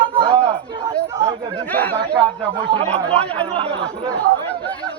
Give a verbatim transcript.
ধাক্কা